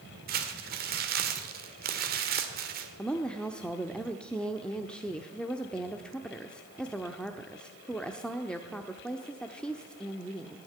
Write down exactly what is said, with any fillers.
Among the household of every king and chief, there was a band of trumpeters, as there were harpers, who were assigned their proper places at feasts and meetings.